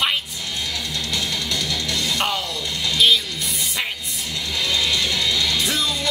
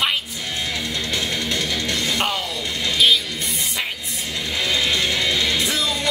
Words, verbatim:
Fight! Oh, incense!